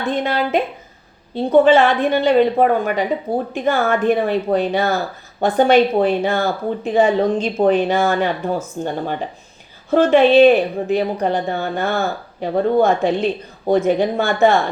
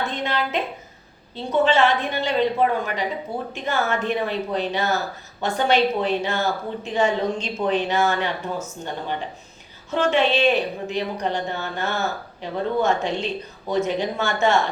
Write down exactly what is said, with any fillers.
ఆధీన అంటే ఇంకొకళ్ళ ఆధీనంలో వెళ్ళిపోవడం అనమాట. అంటే పూర్తిగా ఆధీనం అయిపోయినా, వశమైపోయినా, పూర్తిగా లొంగిపోయినా అనే అర్థం వస్తుందన్నమాట. హృదయే హృదయము కలదానా, ఎవరు ఆ తల్లి, ఓ జగన్మాత